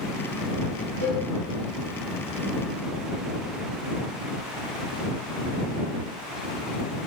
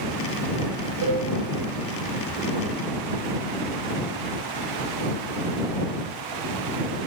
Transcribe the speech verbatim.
(no speech)